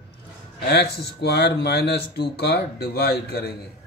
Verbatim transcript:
X square minus two का divide करेंगे।